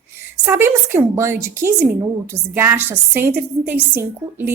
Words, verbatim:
Sabemos que um banho de quinze minutos gasta cento e trinta e cinco litros